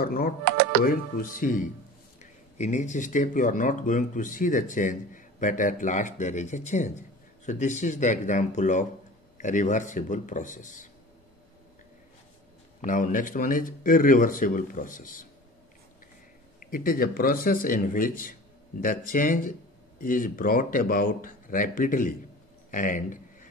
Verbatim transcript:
are not going to see. In each step you are not going to see the change, but at last there is a change. So this is the example of a reversible process. Now next one is irreversible process. It is a process in which the change is brought about rapidly and